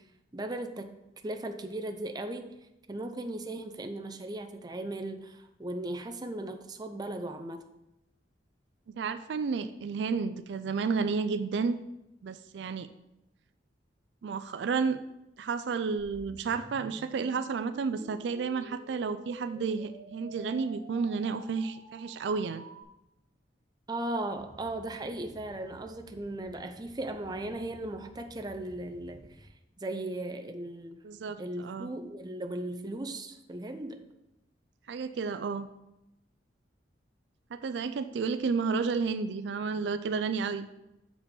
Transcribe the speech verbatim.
بدل التكلفة الكبيرة دي قوي كان ممكن يساهم في ان مشاريع تتعمل وان يحسن من اقتصاد بلده عامة. انت عارفة ان الهند كانت زمان غنية جدا، بس يعني مؤخرا حصل، مش عارفة مش فاكرة ايه اللي حصل عامة، بس هتلاقي دايما حتى لو في حد هندي غني بيكون غناؤه فاحش فاحش قوي يعني. اه اه، ده حقيقي فعلا. انا قصدك ان بقى في فئة معينة هي اللي محتكرة ال ال زي ال بالظبط اه. السوق وال- والفلوس في الهند. حاجة كده اه. حتى زمان كانت يقولك المهرجة الهندي، فاهمة اللي هو كده غني قوي.